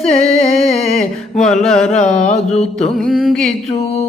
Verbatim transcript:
వలరాజు తొంగి చూ